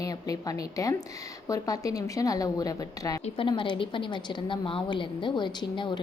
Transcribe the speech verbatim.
Apply பண்ணிவிட்டேன். ஒரு பத்து நிமிஷம் நல்லா ஊற விட்டுறேன். இப்போ நம்ம ரெடி பண்ணி வச்சுருந்த மாவுலேருந்து ஒரு சின்ன ஒரு